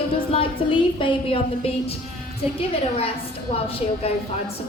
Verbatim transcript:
Just like to leave baby on the beach to give it a rest while she'll go find some